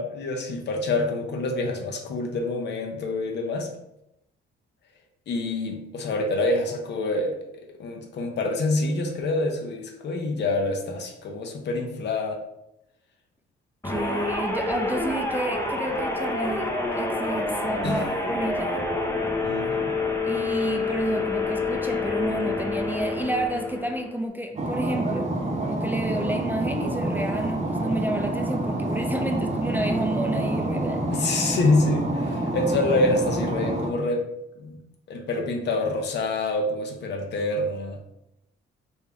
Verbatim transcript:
y así parchar como con las viejas más cool del momento y demás. Y, o sea, ahorita la vieja sacó eh, un, como un par de sencillos, creo, de su disco y ya está así como súper inflada. Que yo, ah, yo sí vi que creo que Charlie X C X salió con ella. Y por eso como que escuché, pero no, no tenía ni idea. Y la verdad es que también como que, por ejemplo, como que le veo la imagen y soy real, no, pues no me llama la atención porque precisamente es como una vieja mona y ¿verdad? Sí, sí. Entonces la vieja está así, re, como re, el pelo pintado rosado, como súper alterno.